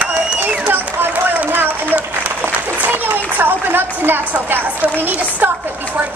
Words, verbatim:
are inked up on oil now, and they're continuing to open up to natural gas, but we need to stop it before it